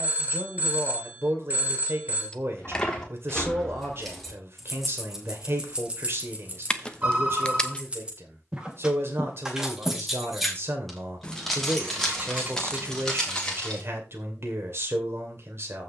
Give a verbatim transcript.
Joan Garral had boldly undertaken the voyage with the sole object of cancelling the hateful proceedings of which he had been the victim, so as not to leave on his daughter and son-in-law the weight of the terrible situation which he had had to endure so long himself.